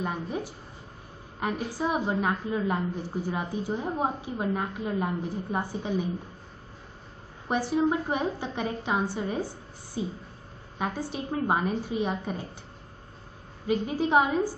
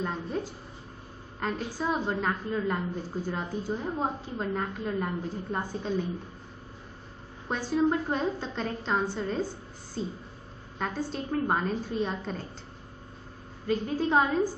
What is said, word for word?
Language and it's a vernacular language. Gujarati जो है वो आपकी वर्नाकुलर लैंग्वेज है, क्लासिकल नहीं। Question number twelve, the correct answer is C, that is statement one and three are correct. Rigvedic Aryans